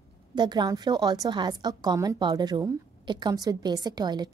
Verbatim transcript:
The ground floor also has a common powder room. It comes with basic toilet